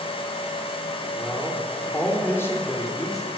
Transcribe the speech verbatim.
Well, all this agrees